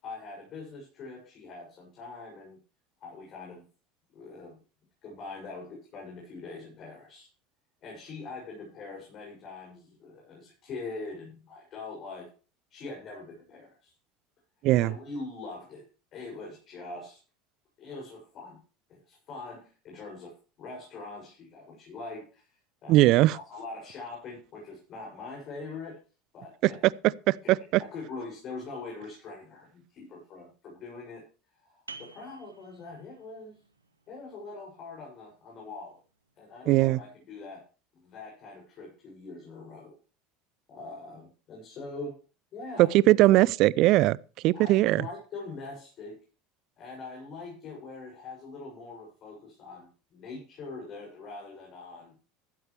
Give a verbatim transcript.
I had a business trip, she had some time, and uh, we kind of uh, combined that with spending a few days in Paris. And she, I've been to Paris many times uh, as a kid and my adult life. She had never been to Paris. Yeah. And we loved it. It was just, it was fun. It was fun in terms of restaurants. She got what she liked. Uh, Yeah. a lot of shopping, which is not my favorite, but uh, I couldn't really, there was no way to restrain her and keep her from, from doing it. The problem was that it was, it was a little hard on the, on the wallet. And I don't know if Yeah. I could do that, that kind of trip two years in a row. Um, and so, So yeah, keep it domestic. Yeah. Keep it I, I here. like domestic, and I like it where it has a little more of a focus on nature there rather than on